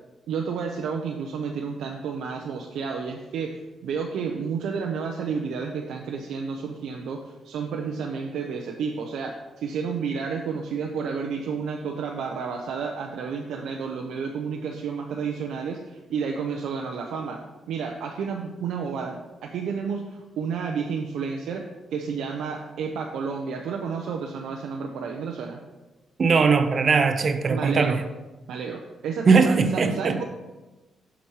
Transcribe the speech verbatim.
Yo te voy a decir algo que incluso me tiene un tanto más mosqueado, y es que veo que muchas de las nuevas celebridades que están creciendo, surgiendo, son precisamente de ese tipo. O sea, se hicieron virales, conocidas por haber dicho una que otra barrabasada a través de internet o los medios de comunicación más tradicionales, y de ahí comenzó a ganar la fama. Mira, aquí una, una bobada. Aquí tenemos una vieja influencer que se llama Epa Colombia. ¿Tú la conoces o te sonó ese nombre por ahí? ¿No te suena? No, no, para nada, che, pero Me alegro, contame. me alegro. Esa tipa, ¿sabes?